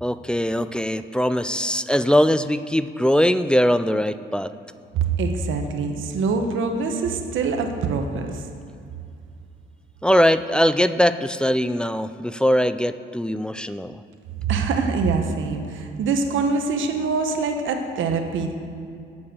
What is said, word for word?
Okay, okay, promise. As long as we keep growing, we are on the right path. Exactly. Slow progress is still a progress. Alright, I'll get back to studying now before I get too emotional. Yeah, same. This conversation was like a therapy.